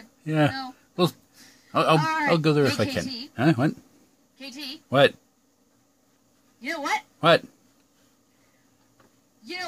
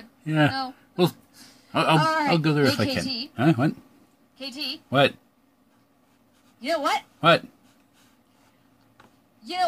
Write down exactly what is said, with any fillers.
Yeah. No. Well, I'll, I'll, right. I'll go there hey, if K T. I can. Huh? What? K T. What? You know what? What? You know